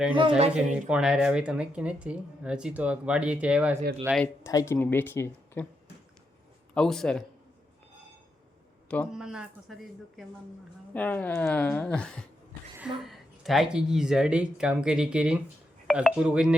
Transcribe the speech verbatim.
એને જાય છે ને કોણ હારે આવે તો નક્કી નથી. હજી તો વાડીએથી આવ્યા છે એટલે લાઈટ થાકીને બેઠી કે અવસર તો થાકી ગઈ જડી કામ કરી કરીને પૂરું કરીને